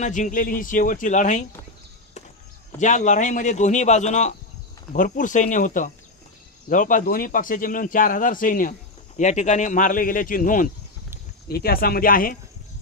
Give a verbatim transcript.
जिंकलेली ही शेवटची लढाई, ज्या लढाईमध्ये दोन्ही बाजूने भरपूर सैन्य होतं, जवळपास दोन्ही पक्षाचे मिळून चार हजार सैन्य या ठिकाणी मारले गेल्याची नोंद इतिहासामध्ये आहे।